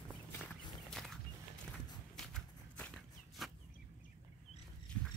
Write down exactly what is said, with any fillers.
(no speech)